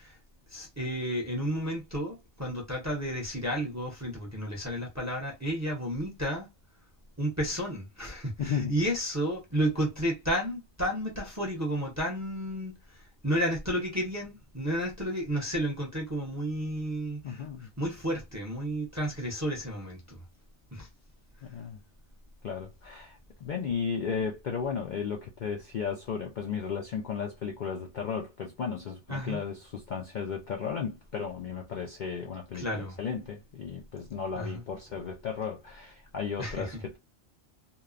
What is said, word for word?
eh, en un momento, cuando trata de decir algo, frente porque no le salen las palabras, ella vomita un pezón. Y eso lo encontré tan, tan metafórico, como tan... ¿No era esto lo que querían? ¿No era esto lo que...? No sé, lo encontré como muy... Uh-huh. Muy fuerte, muy transgresor ese momento. Uh, claro. Ven, y, eh, pero bueno, eh, lo que te decía sobre pues mi relación con las películas de terror, pues bueno, se supone que las sustancias de terror, pero a mí me parece una película claro. excelente, y pues no la Ajá. vi por ser de terror. Hay otras que